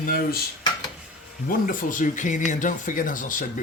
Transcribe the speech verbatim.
those wonderful zucchini, and don't forget, as I said before,